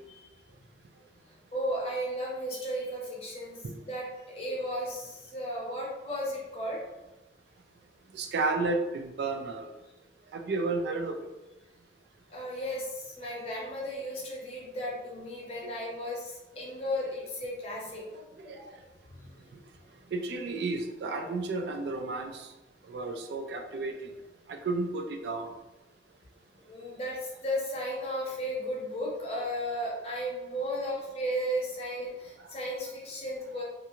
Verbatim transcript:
Oh, I love historical fictions. That it was uh, what was it called? The Scarlet Pimpernel. Have you ever heard of it? Uh, yes, my grandmother used to read that to me when I was younger. It's a classic. It really is. The adventure and the romance were so captivating. I couldn't put it down. Mm, That's the sign of a good book. Uh, I'm more of a science, science fiction